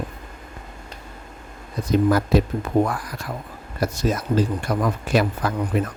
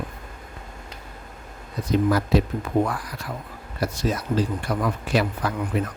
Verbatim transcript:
ก็สิมัดเด็ดเป็นผัวเขากระเสือกดึงเขามาแคมฟังพี่น้อง